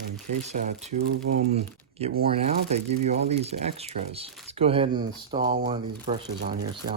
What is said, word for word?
In case uh, two of them get worn out, they give you all these extras. Let's go ahead and install one of these brushes on here. See how